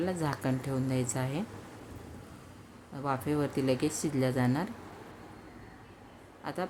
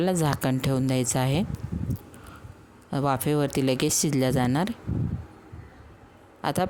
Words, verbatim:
ला झाकण ठेवून द्यायचं आहे. वाफेवरती लगेच शिजल्या जाणार. आता